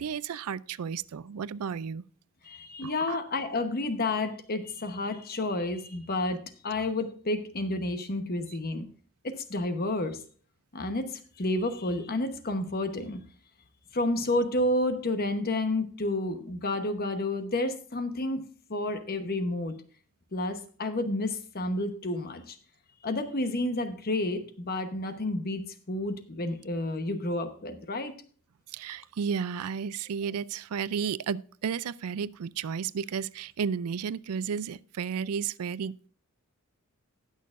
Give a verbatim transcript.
Yeah, it's a hard choice though. What about you? Yeah, I agree that it's a hard choice, but I would pick Indonesian cuisine. It's diverse and it's flavorful and it's comforting. From soto to rendang to gado gado, there's something for every mood. Plus, I would miss sambal too much. Other cuisines are great, but nothing beats food when uh, you grow up with, right? Yeah, I see it. It's very a it is a very good choice because Indonesian cuisine varies very